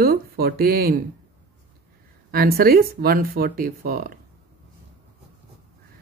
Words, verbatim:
fourteen. Answer is one forty-four.